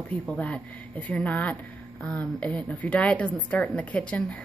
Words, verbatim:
people that if you're not, um, if your diet doesn't start in the kitchen,